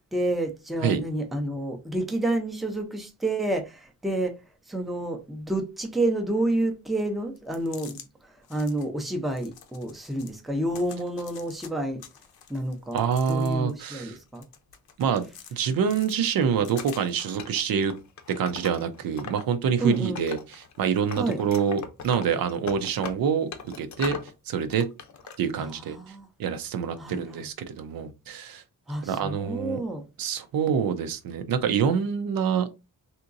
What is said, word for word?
で、じゃあはい。何、あの、劇団に所属して、で、その、どっち系の、どういう系の、あの、あの、お芝居をするんですか？洋物のお芝居なのか、どういうああ、お芝居ですか？まあ、自分自身はどこかに所属しているって感じではなく、まあ、本当にフリーで、うんうん。まあ、いろんなとこはい。ろなので、あの、オーディションを受けて、それでっていう感じであやらせてもらってるんですけれども、あ、あ、ただ、あの、そそうですね、なんかいろんな